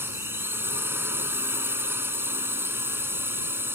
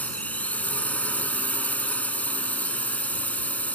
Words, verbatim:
(no speech)